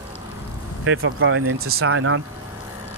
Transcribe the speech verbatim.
People going in to sign on.